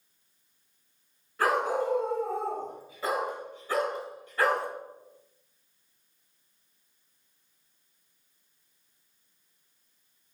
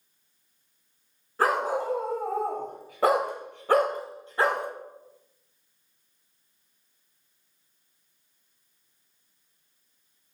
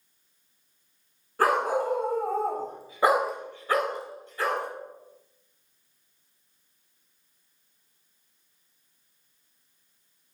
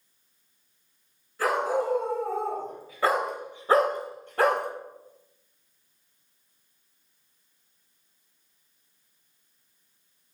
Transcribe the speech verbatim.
(no speech)